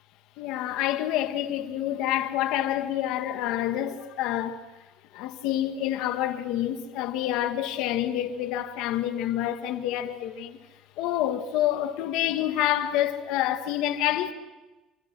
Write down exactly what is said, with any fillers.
Yeah, I do agree with you that whatever we are uh, just uh, uh, seeing in our dreams, uh, we are just sharing it with our family members and they are living. Oh, so today you have just uh, seen an elephant.